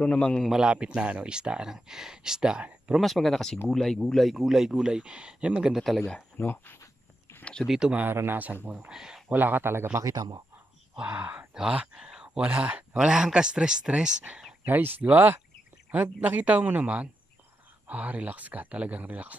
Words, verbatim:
Pero namang malapit na ano, isda, isda. Pero mas maganda kasi gulay, gulay, gulay, gulay. Yan maganda talaga, no? So dito maranasan mo. Wala ka talaga, makita mo. Wow, diba? Wala, wala kang ka-stress-stress. Guys, di ba? Nakita mo naman. Ah, relax ka, talagang relax.